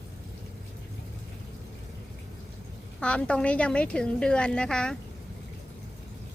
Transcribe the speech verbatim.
หอมตรงนี้ยังไม่ถึงเดือนนะคะ